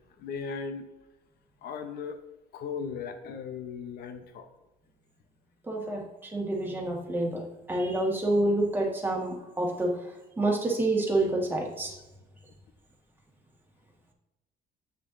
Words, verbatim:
Man on Koh Lanta. Perfect division of labor. I will also look at some of the must see historical sites.